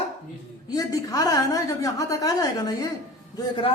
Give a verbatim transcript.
ये दिखा रहा है ना, जब यहाँ तक आ जाएगा ना, ये जो एक